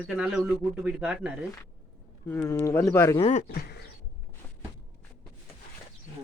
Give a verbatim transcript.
அதுக்கு நல்ல உள்ளு கூப்பிட்டு போயிட்டு காட்டினாரு. வந்து பாருங்கள்.